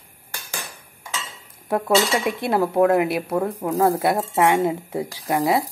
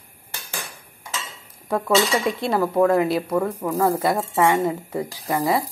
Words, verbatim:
இப்போ கொழுக்கட்டைக்கு நம்ம போட வேண்டிய பொருள் போடணும். அதுக்காக பேன் எடுத்து வச்சுக்கோங்க.